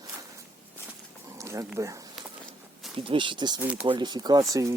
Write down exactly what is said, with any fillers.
якби підвищити свою кваліфікацію